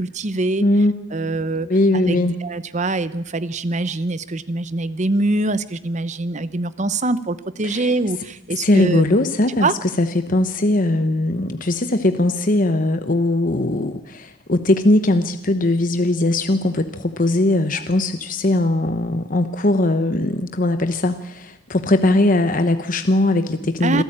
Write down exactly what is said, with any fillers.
cultiver, Mmh. heu, Oui, oui, avec d oui. heu, tu vois? Et donc fallait que j'imagine. Est-ce que je l'imagine avec des murs? Est-ce que je l'imagine avec des murs d'enceinte pour le protéger? Ou C est-ce c'est que rigolo ça tu parce vois? que ça fait penser, hem, tu sais, ça fait penser, heu, aux aux techniques un petit peu de visualisation qu'on peut te proposer, heu, je pense, tu sais, en en cours, hem, comment on appelle ça? Pour préparer à à l'accouchement avec les techniques Ah! de